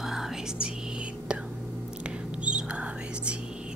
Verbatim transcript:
suavecito, suavecito.